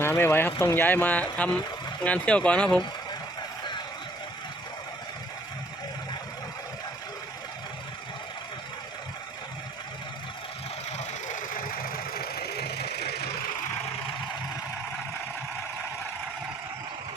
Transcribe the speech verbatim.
มาไม่ไหวครับต้องย้ายมาทำงานเที่ยวก่อนครับผม